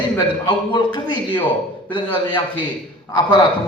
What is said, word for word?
Dengan awal ke video dengan yang ki aparat